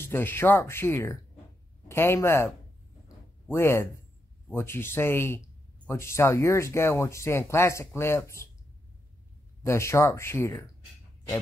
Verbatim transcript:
The sharpshooter came up with what you see, what you saw years ago, what you see in classic clips, the sharpshooter.